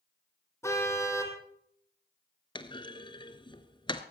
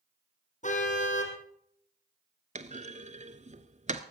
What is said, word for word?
(no speech)